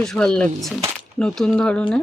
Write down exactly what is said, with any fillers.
বেশ ভালো লাগছে, নতুন ধরনের।